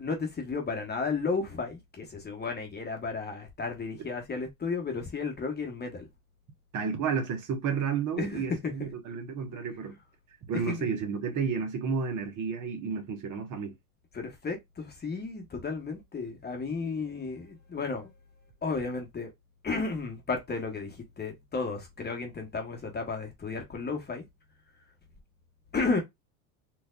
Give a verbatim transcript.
no te sirvió para nada el lo-fi, que se supone que era para estar dirigido hacia el estudio, pero sí el rock y el metal. Tal cual, o sea, es súper random y es totalmente contrario, pero, pero no sé, yo siento que te llena así como de energía y, y me funciona más a mí. Perfecto, sí, totalmente. A mí, bueno, obviamente, parte de lo que dijiste, todos creo que intentamos esa etapa de estudiar con lo-fi.